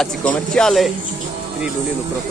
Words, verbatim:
commerciale, Triluli lucro